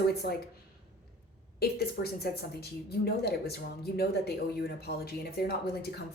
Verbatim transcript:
So it's like, if this person said something to you, you know that it was wrong. You know that they owe you an apology. And if they're not willing to come